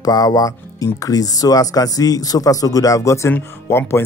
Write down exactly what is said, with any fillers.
per hour increase. So as you can see, so far so good, I've gotten one point